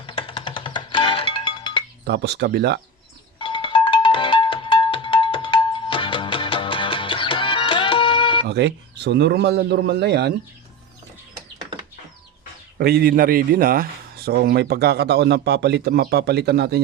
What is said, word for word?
Tapos kabila. Okay, so normal na normal na yan. Ready na ready na. So may pagkakataon na papalit, mapapalitan natin